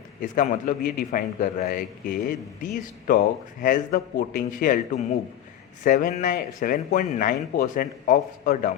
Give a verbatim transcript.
इसका मतलब ये डिफाइन कर रहा है कि this stock has the potential to move seven point nine percent of और डाउन।